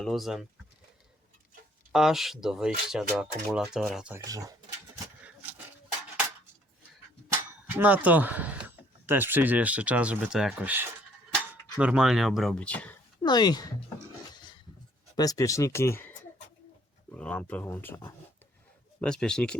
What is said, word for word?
luzem aż do wyjścia do akumulatora, także na to też przyjdzie jeszcze czas, żeby to jakoś normalnie obrobić. No i bezpieczniki, lampę włączę, bezpieczniki